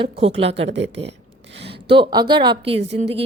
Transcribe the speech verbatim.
खोखला कर देते हैं। तो अगर आपकी ज़िंदगी